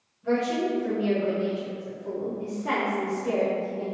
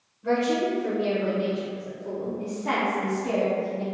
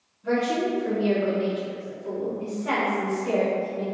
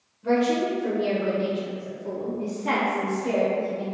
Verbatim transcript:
Virtue, for mere good nature as a fool, is sense and spirit with him in